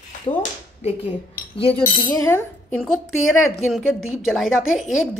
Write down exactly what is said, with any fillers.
तो देखिए ये जो दिए हैं इनको तेरह दिन के दीप जलाए जाते हैं। एक